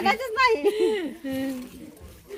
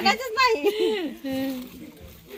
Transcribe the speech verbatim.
नाही